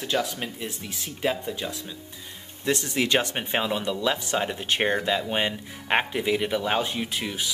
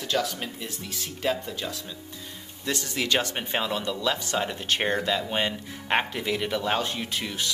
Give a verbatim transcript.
adjustment is the seat depth adjustment. This is the adjustment found on the left side of the chair that when activated allows you to